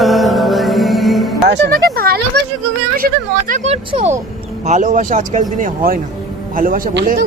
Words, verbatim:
তোমাকে ভালোবাসি, তুমি আমার সাথে মজা করছো। ভালোবাসা আজকাল দিনে হয় না, ভালোবাসা বলে